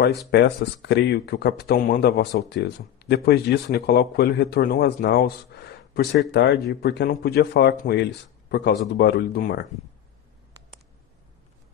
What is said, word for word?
quais peças creio que o capitão manda a Vossa Alteza. Depois disso, Nicolau Coelho retornou às naus, por ser tarde e porque não podia falar com eles, por causa do barulho do mar.